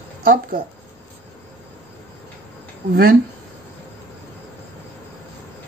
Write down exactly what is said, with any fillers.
आपका when